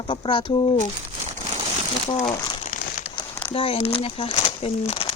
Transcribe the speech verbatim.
แล้วก็ปลาทูแล้วก็ได้อันนี้นะคะเป็น